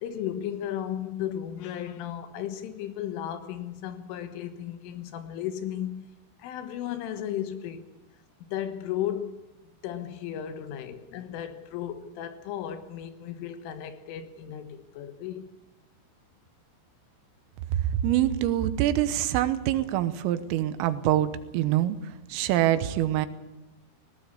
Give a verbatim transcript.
Like looking around the room right now, I see people laughing, some quietly thinking, some listening. Everyone has a history that brought them here tonight, and that bro- that thought make me feel connected in a deeper way. Me too. There is something comforting about, you know, shared human.